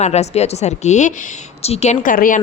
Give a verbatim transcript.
మన రెసిపీ వచ్చేసరికి chicken curry